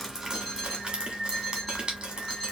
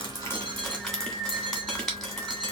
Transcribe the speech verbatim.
(no speech)